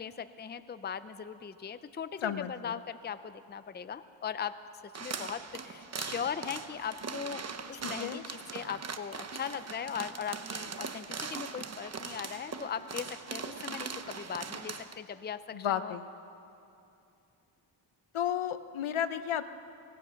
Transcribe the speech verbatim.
ले सकते हैं तो बाद में ज़रूर दीजिए। तो छोटे-छोटे समझ बदलाव गई। करके आपको देखना पड़ेगा और आप सच में बहुत श्योर हैं कि आपको उस महँगी जी। चीज़ से आपको अच्छा लग रहा है और और आपकी ऑथेंटिसिटी में कोई फ़र्क नहीं आ रहा है, तो आप ले सकते हैं। उस समय नहीं तो कभी बाद में ले सकते हैं जब भी आप सक्षम हों। वाक़ई। तो मेरा देखिए आप